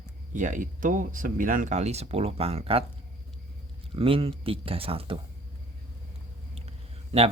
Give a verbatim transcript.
yaitu sembilan kali sepuluh pangkat min tiga puluh satu. Nah,